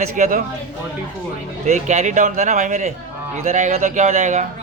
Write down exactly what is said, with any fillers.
किया तो तो ये कैरी डाउन था ना भाई मेरे, इधर आएगा तो क्या हो जाएगा?